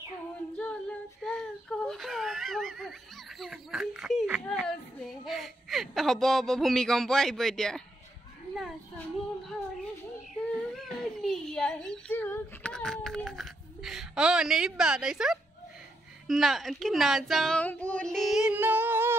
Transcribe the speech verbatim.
হব হব ভূমিকম্প আহিব এতিয়া অ নেৰিবা তাৰপিছত না কি নাযাওঁ বুলি ন